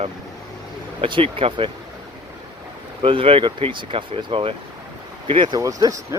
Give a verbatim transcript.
Um, a cheap cafe, but there's a very good pizza cafe as well here. Где ты? Вот здесь? Нет?